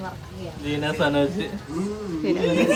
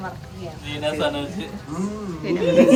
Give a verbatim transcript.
വറക്കുകയാണ്.